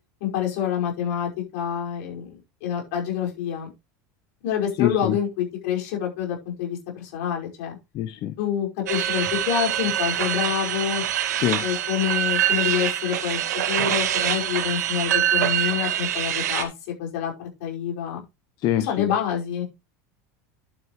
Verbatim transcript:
impari solo la matematica, ehm, e la la geografia. Dovrebbe essere Sì, un luogo sì. in cui ti cresce proprio dal punto di vista personale, cioè Sì, sì. tu capisci cosa ti piace, in cosa sei bravo, Sì. e come come devi essere poi in futuro, cioè non è che ti devono insegnare di economia, come pagare le tasse, cos'è la partita IVA. Non Sì, so, le sì. basi.